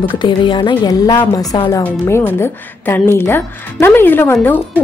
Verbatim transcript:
நமக்கு தேவையான எல்லா மசாலாவுமே வந்து தண்ணியில் நம்ம இதில் வந்து